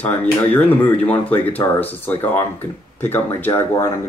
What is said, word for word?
time, you know, you're in the mood, you want to play guitars. It's like, oh, I'm gonna pick up my Jaguar and I'm gonna